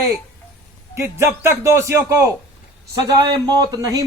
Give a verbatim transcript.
कि जब तक दोषियों को सजाए मौत नहीं